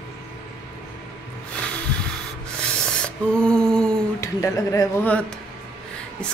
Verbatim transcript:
ओह ठंडा लग रहा है बहुत। इस